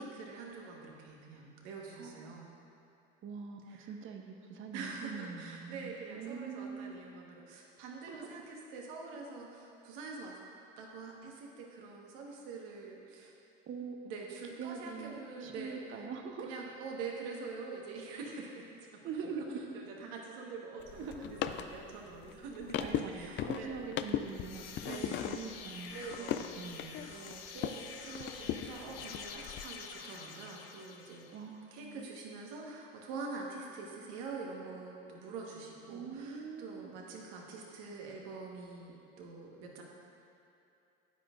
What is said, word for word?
글을 한 조각 이렇게 그냥 내어 주셨어요. 와 진짜 이게 부산의 느낌이네요. 네 그냥 서울에서 왔다는 이유만으로. 반대로 생각했을 때 서울에서 부산에서 왔다고 했을 때 그런 서비스를 오 네 줄까 생각해 기대하기 보면 네 쉬울까요? 그냥 "어 네 그래서요." 이제 이렇게 되죠. 그럼 이제 다 같이 손 들고 "어 저는 어디서 왔는데요. 저는 어디서 왔는데요." 맞아요. 네. 아시아 분들이면 네. 다 아시니까 네네. 네. 그래서 케이크 주시면서 어 정말 따뜻하게 주셨고요. 그리고 이제 와. 케이크 주시면서 어 "좋아하는 아티스트 있으세요?" 이런 것도 물어주시고 또 음. 마침 그 아티스트 앨범이 또 몇 장